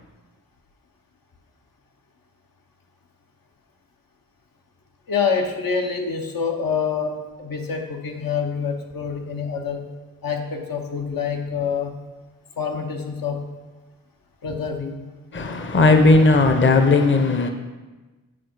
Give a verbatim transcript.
Yeah, it really is. So, uh, beside cooking, have you explored any other aspects of food like uh, fermentations of preserving? I've been uh, dabbling in